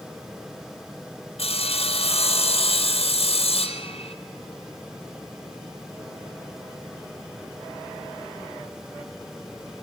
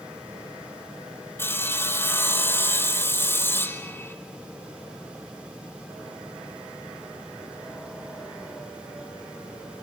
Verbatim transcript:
(no speech)